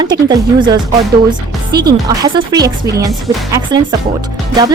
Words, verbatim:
non-technical users or those seeking a hassle-free experience with excellent support.